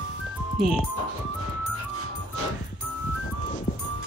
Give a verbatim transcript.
นี่